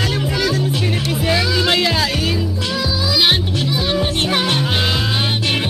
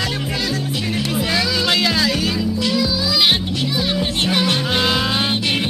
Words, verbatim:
Alam mo talaga ng skinny pizza, hindi mayain. Inaantok ito sa kanina. Ah.